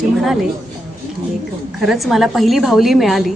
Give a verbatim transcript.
ते म्हणाले की खरंच मला पहिली भावली मिळाली